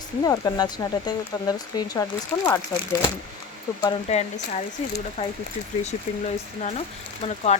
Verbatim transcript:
ఎవరికైనా నచ్చినట్టయితే తొందరగా స్క్రీన్ షాట్ తీసుకొని వాట్సాప్ చేయండి. సూపర్ ఉంటాయండి శారీస్. ఇది కూడా ఫైవ్ ఫిఫ్టీ ఫ్రీ షిప్పింగ్లో ఇస్తున్నాను. మన కాటన్